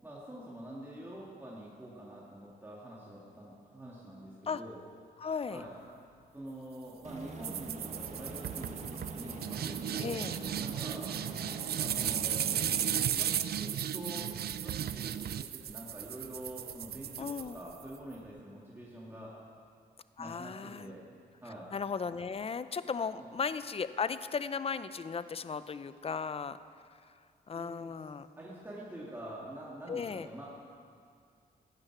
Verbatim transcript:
まあ、そもそもなんでヨーロッパに行こうかなと思った話だったの話なんですけあ、ど、はい。はい。その、まあ、日本にその大学院に行くときに、まあ、留ええ。学なんか、その、まあ、ずっとのんびりしてて、なんかいろいろその勉強とうん。か、そういうものに対するモチベーションがなくなってあて、あ、なるはほどね。ちょっともう毎日ありきたりな毎日になってしまうというか、うい。うん、ーん。ありきたりというか、ななんでしょうね、ええ。ま